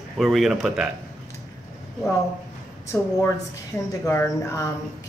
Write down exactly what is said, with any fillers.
Where are we going to put that? Well, towards kindergarten. Um,